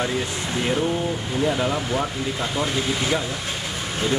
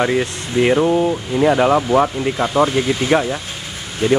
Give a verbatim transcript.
Garis biru ini adalah buat indikator gigi tiga ya. Jadi